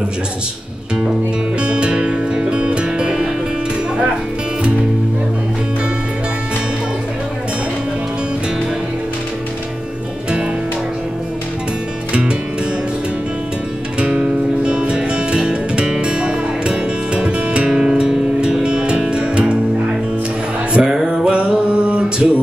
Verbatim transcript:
Justice. Farewell to